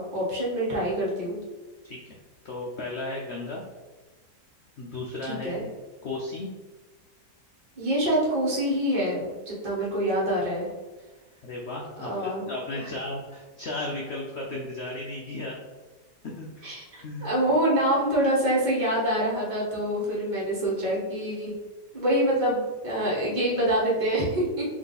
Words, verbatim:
Option में try करती हूँ। ठीक है, तो पहला है गंगा, दूसरा ठीक है है। कोसी। ये शायद कोसी ही है, जितना मेरे को याद आ रहा है। अरे वाह, आपने अ, आपने चार चार विकल्प का तो इंतजार ही नहीं किया। वो नाम थोड़ा सा ऐसे याद आ रहा था, तो फिर मैंने सोचा कि वही मतलब अ, यही बता देते हैं।